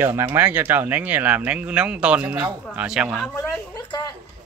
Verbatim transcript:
Giờ mát mát cho trời nắng làm nắng nóng tôn rồi xong rồi.